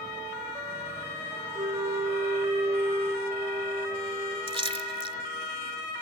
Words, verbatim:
(no speech)